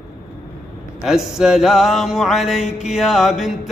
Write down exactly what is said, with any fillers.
السلام عليك يا بنت